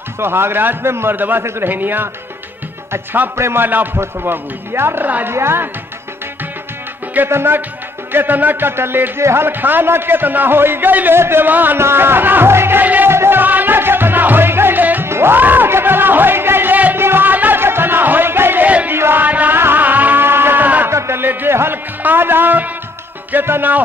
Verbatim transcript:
सुहागरात में मर्दबा से दुल्हनिया अच्छा प्रेमालाप होत बाबू यार राजा कितना कितना कटले जेहल खाना कितना होई गईले दीवाना कितना होई गईले दीवाना कितना होई गईले ओ कितना होई गईले दीवाना कितना होई गईले दीवाना कितना कटले जेहल खाना कितना